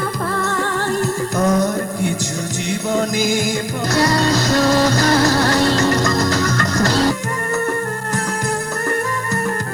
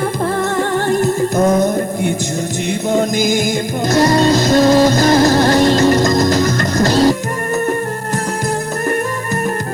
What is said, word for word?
আর কিছু জীবনে